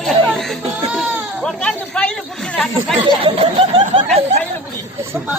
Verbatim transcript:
உட்காந்து பையில குடிக்கிறாங்க.